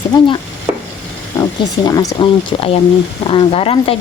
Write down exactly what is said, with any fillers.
Banyak. Okey, saya nak masukkan cup ayamnya. Ha, garam tadi